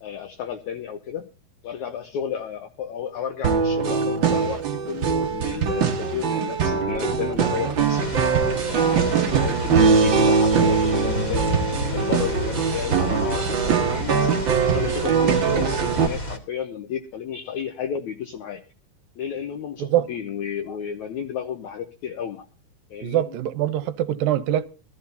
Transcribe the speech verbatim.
آه، اشتغل تاني او كده، وارجع بقى الشغل، آه، أخ- او أو ارجع من الشغل اخد بقى وقتي كله للتطوير من نفسي، ان انا دايما بطور نفسي. الناس حرفيا لما تيجي تكلمهم في اي حاجه بيدوسوا معاك. ليه؟ لان هم بالظبط مثقفين و- ومالين دماغهم بحاجات كتير قوي، فاهمني؟ بالظبط برضه حتى كنت انا قلت لك